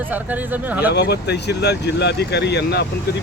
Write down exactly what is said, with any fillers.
सरकारी जमीन याबाबत तहसीलदार जिल्हाधिकारी यांना आपण कधी